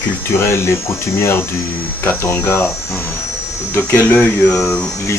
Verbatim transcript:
culturelle et coutumière du Katanga. Mmh. De quel œil euh,